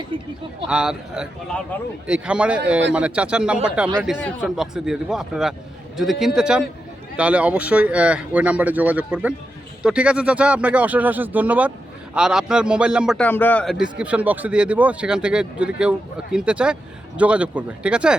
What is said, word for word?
আর এই খামারে মানে চাচার নাম্বারটা আমরা ডিসক্রিপশন বক্সে দিয়ে দিব, আপনারা যদি কিনতে চান তাহলে অবশ্যই ওই নাম্বারে যোগাযোগ করবেন। তো ঠিক আছে চাচা, আপনাকে অশেষ অশেষ ধন্যবাদ। আর আপনার মোবাইল নাম্বারটা আমরা ডিসক্রিপশন বক্সে দিয়ে দিব, সেখান থেকে যদি কেউ কিনতে চায় যোগাযোগ করবে। ঠিক আছে।